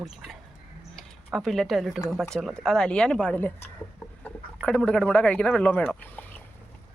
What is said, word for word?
കുടിക്കും. ആ പില്ലറ്റ് അതിലിട്ട് വെക്കും പച്ചവെള്ളത്തിൽ. അത് അലിയാനും പാടില്ല. കടുമുട കടുമുട കഴിക്കുന്ന വെള്ളം വേണം.